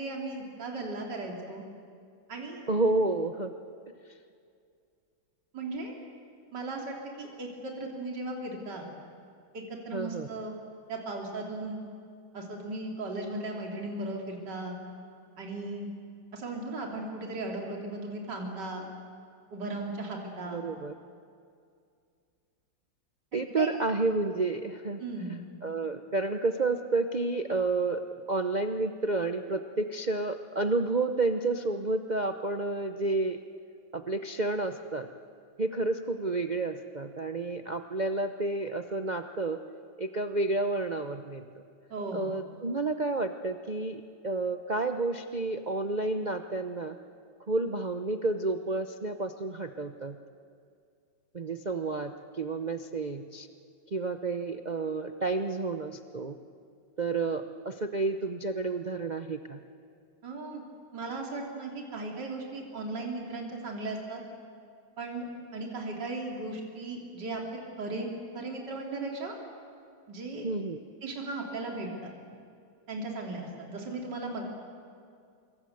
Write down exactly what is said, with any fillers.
ते आम्ही इतका गल्ला करायचो आणि हो. हं. म्हणजे मला असं वाटतं, की एकत्र तुम्ही जेव्हा फिरता, एकत्र हं, हं. मस्त त्या पावसातून असं तुम्ही कॉलेजमधल्या मैत्रिणींबरोबर फिरता आणि असं म्हणतो ना आपण कुठेतरी अडकलो, की मग तुम्ही थांबता, उभं राहून चहा पिता. बरोबर. ते ते तर आहे म्हणजे हं. अ, कारण कसं असतं, की अ, ऑनलाईन मित्र आणि प्रत्यक्ष अनुभव त्यांच्यासोबत आपण अ, जे आपले क्षण असतात, हे खरंच खूप वेगळे असतात आणि आपल्याला ते असं नातं एका वेगळ्या वळणावर नेतं. अ, हो. तुम्हाला काय वाटतं, की अ, काय गोष्टी ऑनलाईन नात्यांना खोल भावनिक जोपासण्यापासून हटवतात? म्हणजे संवाद किंवा मेसेज किंवा काही अ, टाईम झोन असतो. तर अ, असं काही तुमच्याकडे उदाहरण आहे का? अ, मला असं वाटतं ना, की काही-काही गोष्टी ऑनलाईन मित्रांच्या चांगल्या असतात. पण आणि काही-काही गोष्टी जे आपले खरे खरे मित्र म्हणण्यापेक्षा जे हं, हं. व्यक्तिशः आपल्याला भेटतात, त्यांच्या चांगल्या असतात. जसं मी तुम्हाला मग